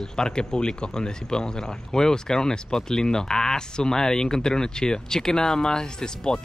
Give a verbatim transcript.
parque público donde sí podemos grabar. Voy a buscar un spot lindo. Ah, su madre, ya encontré uno chido. Cheque nada más este spot.